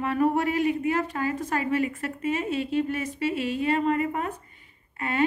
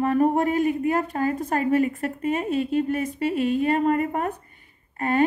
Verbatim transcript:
one over ए लिख दिया, आप चाहे तो साइड में लिख सकते हैं, ए की प्लेस पे ए ही है हमारे पास, एंड